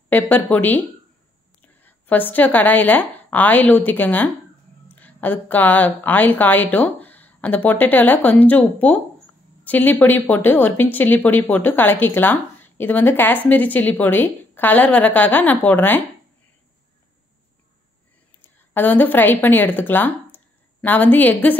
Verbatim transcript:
Pepper பொடி. First கடாயில் oil ஊற்றிக்கோங்க. அது கா ஆயில் காயட்டும். அந்த பொட்டேட்டோவில் கொஞ்சம் உப்பு, சில்லி பொடி போட்டு ஒரு பிஞ்ச் சில்லி பொடி போட்டு கலக்கிக்கலாம். இது வந்து காஷ்மீரி சில்லி பொடி, கலர் வரக்காக நான் போடுறேன். அதை வந்து ஃப்ரை பண்ணி எடுத்துக்கலாம். நான் வந்து எக்கு